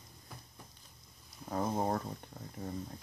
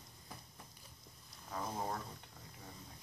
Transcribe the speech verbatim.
Oh Lord, what did I do?